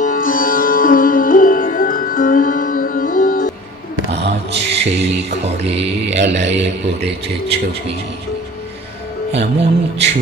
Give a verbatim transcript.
আজ সেই ঘরে এলায়ে পড়েছে ছবি, এমন